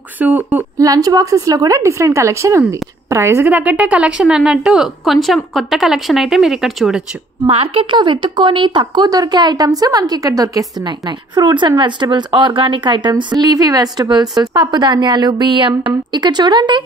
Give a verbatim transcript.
Books, lunch boxes లో కూడా different collection ఉంది. ప్రైస్ కి తగ్గట్టే కలెక్షన్ అన్నట్టు కొంచెం కొత్త కలెక్షన్ అయితే మీరు ఇక్కడ చూడొచ్చు. మార్కెట్ లో వెతుక్కొని తక్కువ దొరికే ఐటమ్స్ మనకి ఇక్కడ దొరికేస్తున్నాయి. Fruits and vegetables, organic items, leafy vegetables, పప్పు ధాన్యాలు, బియ్యం. ఇక్కడ చూడండి